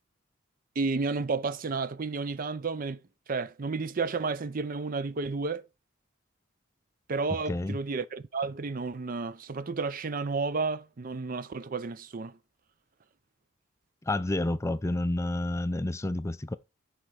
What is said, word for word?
e mi hanno un po' appassionato, quindi ogni tanto me ne- cioè, non mi dispiace mai sentirne una di quei due, Ok. però ti devo dire, per gli altri, non, soprattutto la scena nuova, non, non ascolto quasi nessuno. A zero proprio, non, eh, ne- nessuno di questi qua.